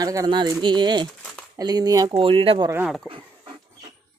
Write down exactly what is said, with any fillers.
അവിടെ കിടന്നാൽ മതി നീ, അല്ലെങ്കിൽ നീ ആ കോഴിയുടെ പുറകെ നടക്കും.